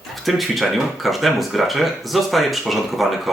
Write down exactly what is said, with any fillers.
W tym ćwiczeniu każdemu z graczy zostaje przyporządkowany kod.